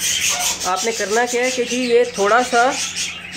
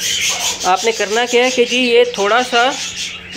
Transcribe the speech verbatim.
आपने करना क्या है कि जी ये थोड़ा सा